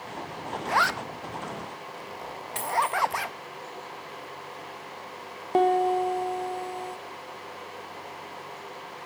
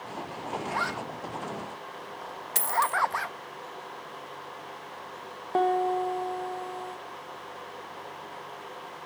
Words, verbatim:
(no speech)